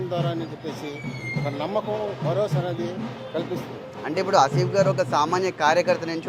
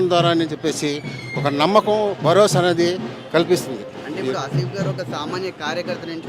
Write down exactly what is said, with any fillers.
ద్వారా అని చెప్పేసి ఒక నమ్మకం, భరోసా అనేది కల్పిస్తుంది. అంటే ఇప్పుడు ఆసిఫ్ గారు ఒక సామాన్య కార్యకర్త నుంచి